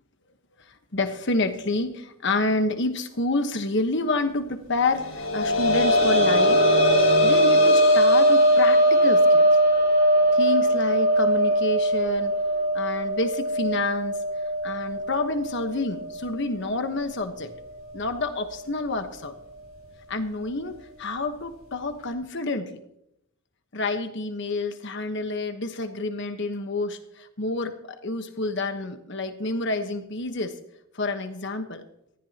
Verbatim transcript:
Definitely. And if schools really want to prepare uh, students for life, they need to start with practical skills. Things like communication and basic finance and problem solving should be normal subject, not the optional workshop. And knowing how to talk confidently, write emails, handle a disagreement in most more useful than like memorizing pages for an example.